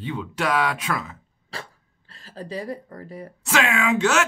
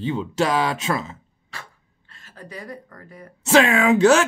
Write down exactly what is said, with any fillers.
You will die trying. A debit or a debt? Sound good?